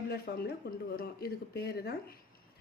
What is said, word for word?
Tabular ஃபார்மில் கொண்டு வரும். இதுக்கு பேர் தான்